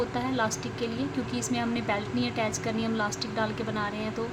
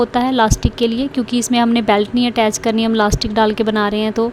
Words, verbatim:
होता है लास्टिक के लिए, क्योंकि इसमें हमने बेल्ट नहीं अटैच करनी, हम लास्टिक डाल के बना रहे हैं तो